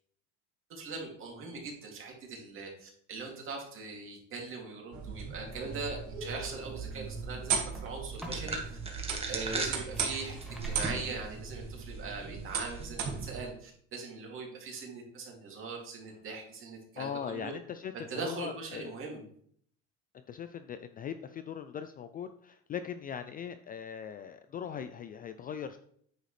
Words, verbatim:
الطفل ده بيبقى مهم جدًا في حتّة ال اللي هو أنت تعرف ت يتكلّم ويرُد ويبقى الكلام ده مش هيحصل أوي بالذكاء الاصطناعي، لازم يبقى في عنصر بشري، آآ لازم يبقى في حتّة اجتماعية، يعني لازم الطفل يبقى بيتعامل، لازم يتسأل، لازم اللي هو يبقى في سِنّة مثلًا هزار، سِنّة ضحك، سِنّة الكلام ده آه، يعني كلّه، أنت شايف إن فالتدخُّل هو البشري آآ مهم. أنت شايف إن إن هيبقى في دور المدرس موجود، لكن يعني إيه، آآ دوره هي هي هيتغيّر